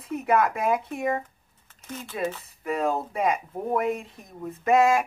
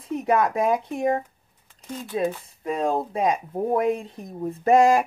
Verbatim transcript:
he got back here, he just filled that void. He was back.